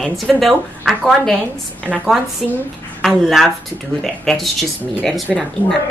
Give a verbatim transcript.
And even though I can't dance and I can't sing, I love to do that. That is just me. That is when I'm in my